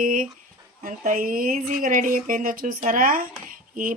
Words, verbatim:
ఎంత ఈజీగా రెడీ అయిపోయిందో చూసారా. ఈ